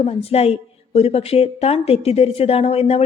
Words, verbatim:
മനസ്സിലായി. ഒരു പക്ഷേ താൻ തെറ്റിദ്ധരിച്ചതാണോ എന്നവൾ